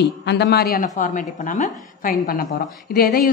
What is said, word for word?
அந்த மாதிரியான ஃபார்மேட் இப்போ நம்ம ஃபைண்ட் பண்ண போகிறோம். இது எதை